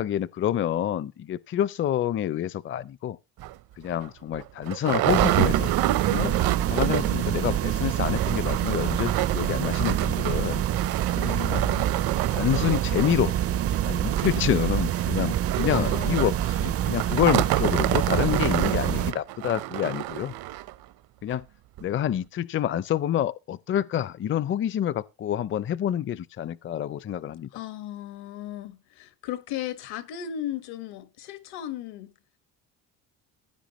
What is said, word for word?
하기에는 그러면 이게 필요성에 의해서가 아니고 그냥 정말 단순한 호기심에 정말 생각해보니까 내가 에스엔에스 안 했던 게 맞는 게 언제인지 기억이 안 나시는 분들은 단순히 재미로 이틀쯤 그냥 그냥 이거 그냥 그걸 목표로 뭐 다른 게 있는 게 아니고 이게 나쁘다 그게 아니고요. 그냥 '내가 한 이틀쯤 안 써 보면 어떨까?' 이런 호기심을 갖고 한번 해 보는 게 좋지 않을까라고 생각을 합니다. 아. 그렇게 작은 좀 실천